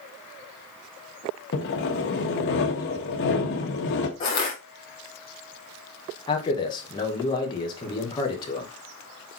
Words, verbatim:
After this, no new ideas can be imparted to him.